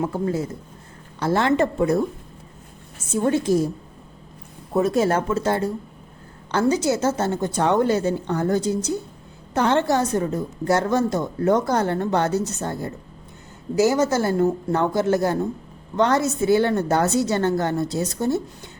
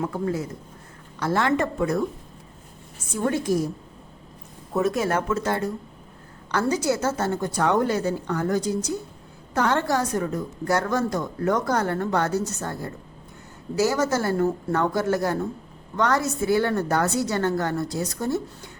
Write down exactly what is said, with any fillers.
నమ్మకం లేదు. అలాంటప్పుడు శివుడికి కొడుకు ఎలా పుడతాడు? అందుచేత తనకు చావు లేదని ఆలోచించి తారకాసురుడు గర్వంతో లోకాలను బాధించసాగాడు. దేవతలను నౌకర్లుగాను వారి స్త్రీలను దాసీజనంగాను చేసుకుని